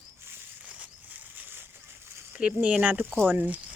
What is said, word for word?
คลิปนี้นะทุกคน